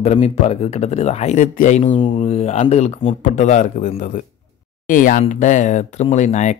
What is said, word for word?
பிரமிப்பாக இருக்குது. கிட்டத்தட்ட இது ஆயிரத்தி ஐநூறு ஆண்டுகளுக்கு முற்பட்டதாக இருக்குது. இந்த இது ஆண்ட திருமலை நாயக்கர்